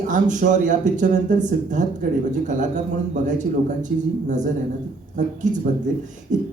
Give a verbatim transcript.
I am sure या picture नंतर सिद्धार्थकडे म्हणजे कलाकार म्हणून बघायची लोकांची जी नजर आहे ना ती नक्कीच बदलेल.